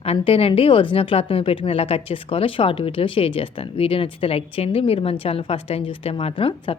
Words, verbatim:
అంతేనండి. Original cloth మీద పెట్టుకుని ఎలా కట్ చేసుకోవాలో షార్ట్ వీడియో షేర్ చేస్తాను. వీడియో నచ్చితే లైక్ చేయండి. మీరు మన ఛానల్ ఫస్ట్ టైం చూస్తే మాత్రం సబ్స్క్రైబ్